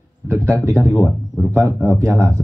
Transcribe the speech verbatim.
Kita berikan reward berupa uh, piala.